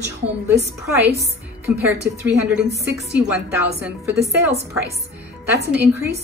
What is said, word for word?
home list price compared to three hundred sixty-one thousand dollars for the sales price. That's an increase